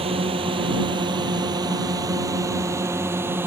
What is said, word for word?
(no speech)